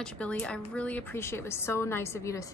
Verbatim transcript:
Billy. I really appreciate it. It was so nice of you to